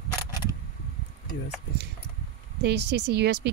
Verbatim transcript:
U S B. The H T C U S B